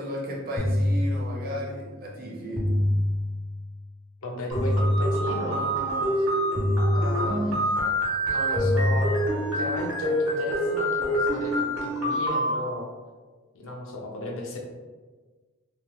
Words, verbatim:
qualche paesino magari, Latifi. Vabbè, come in quel paesino, uh, non lo so, chiaramente mi interessano anche queste storie piccoline, però non lo so, potrebbe essere